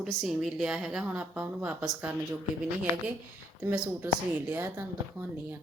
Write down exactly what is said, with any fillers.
Suit ਸੀ ਵੀ ਲਿਆ ਹੈਗਾ, ਹੁਣ ਆਪਾਂ ਉਹਨੂੰ ਵਾਪਸ ਕਰਨ ਜੋਗੇ ਵੀ ਨਹੀਂ ਹੈਗੇ। ਤੇ ਮੈਂ ਸੂਟ ਸੀ ਲਿਆ, ਤੁਹਾਨੂੰ ਦਿਖਾਉਂਦੀ ਹਾਂ।